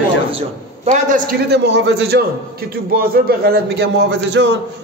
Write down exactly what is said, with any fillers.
بعد از کلید محافظه جان که تو بازار به غلط میگن محافظه جان،